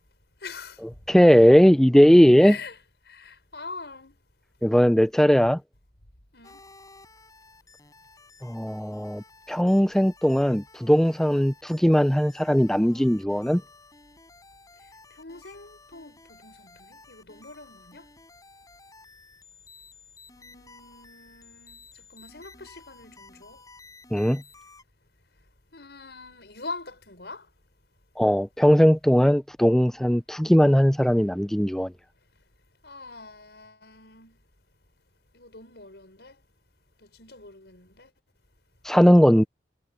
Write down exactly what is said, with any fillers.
오케이, 이 대이. 아, 이번엔 내 차례야. 음. 어, 평생 동안 부동산 투기만 한 사람이 남긴 유언은? 평생 동 부동산 투기? 이거 너무 어려운 거 아니야? 음, 잠깐만 생각할 시간을 좀 줘. 응? 음, 유언 같은 거야? 어, 평생 동안 부동산 투기만 한 사람이 남긴 유언이야. 음, 이거 너무 어려운데? 나 진짜 모르겠는데? 사는 건